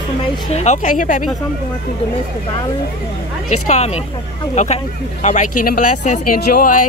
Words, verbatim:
information. Okay, here, baby. Because I'm going through domestic violence. Just call me. Okay. okay. All right, kingdom blessings. Enjoy.